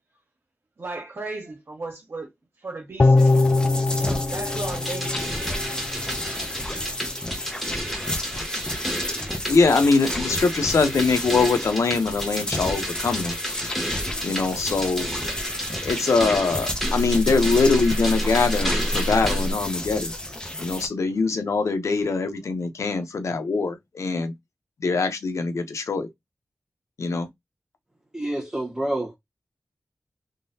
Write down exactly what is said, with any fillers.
like crazy for what's what for the beast. That's going crazy. Yeah, I mean, the scripture says they make war with the Lamb, and the Lamb shall overcome them. You know, so it's a. Uh, I mean, they're literally gonna gather for battle in Armageddon. You know, so they're using all their data, everything they can for that war, and they're actually gonna get destroyed. You know. Yeah. So, bro.